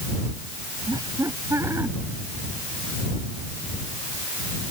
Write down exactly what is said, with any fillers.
(no speech)